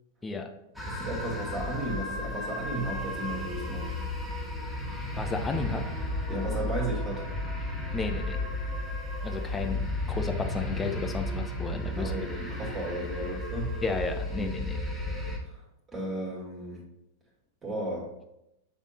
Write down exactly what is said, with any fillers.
Iya. Das ist etwas, was er an ihm, was, was er an ihm hat, was ihn nervös macht. Was er an ihm hat? Ja, was er bei sich hat. Nee, nee, nee. Also kein großer Batzen an Geld oder sonst was, wo er nervös wird. Koffer oder so, ne? Ja, ja, nee, nee, nee. Ähm, boah.